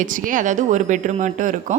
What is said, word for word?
H K, அதாவது ஒரு bedroom மட்டும் இருக்கும்.